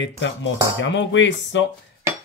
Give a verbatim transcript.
Mo togliamo questo.